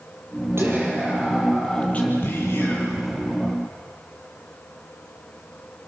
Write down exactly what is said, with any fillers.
Dare to be you.